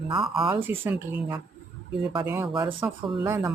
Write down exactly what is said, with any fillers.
All season ட்ரீங்க. இது பார்த்தீங்கன்னா வருஷம் ஃபுல்லாக இந்த